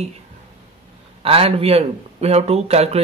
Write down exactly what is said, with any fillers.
and we have we have to calculate